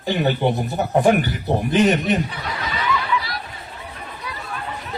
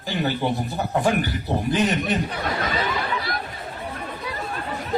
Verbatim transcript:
anh người của vùng các bạn ở vân thì tổ liên liên